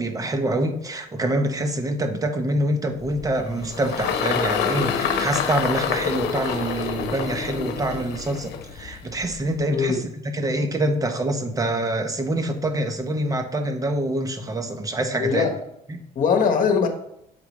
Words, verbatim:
بيبقى حلو قوي، وكمان بتحس ان انت بتاكل منه وانت وانت مستمتع، فاهم يعني ايه؟ حاسس طعم اللحمه حلو، طعم الباميه حلو، طعم الصلصه. بتحس ان انت ايه، بتحس ان مم. انت كده ايه كده، انت خلاص انت سيبوني في الطاجن، سيبوني مع الطاجن ده وامشوا خلاص، انا مش عايز حاجه تاني. لا، وانا انا